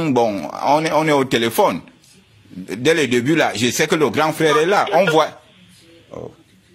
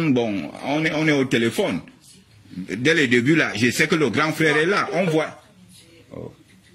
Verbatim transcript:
Bon, on est, on est au téléphone. Dès le début, là, je sais que le grand frère est là. On voit... Oh.